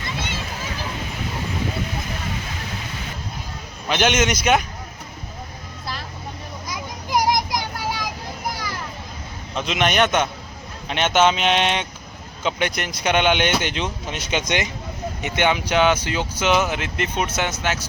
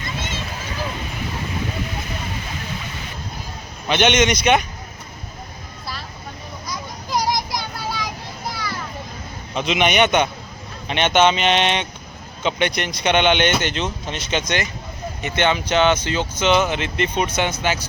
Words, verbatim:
मजा आली तनिष्का? अजून नाही आता. आणि आता आम्ही कपडे चेंज करायला आले तेजू तनिष्काचे. इथे आमच्या सुयोगचं रिद्धी फूड्स अँड स्नॅक्स